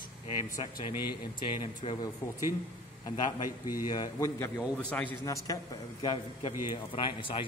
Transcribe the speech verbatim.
M six, M eight, M ten, M twelve, L fourteen, and that might be, uh, it wouldn't give you all the sizes in this kit, but it would give, give you a variety of sizes.